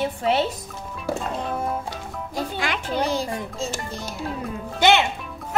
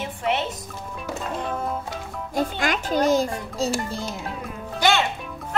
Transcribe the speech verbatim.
Your face? Uh, it's actually in there. There.